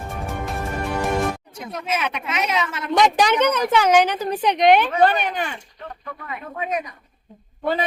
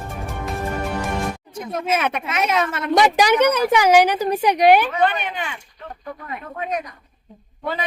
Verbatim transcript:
आता काय मतदान करायला चाललाय ना तुम्ही सगळे? कोण येणार? कोण येणार?